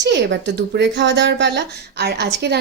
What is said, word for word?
এবার তো দুপুরে খাওয়া দাওয়ার পালা। আর আজকে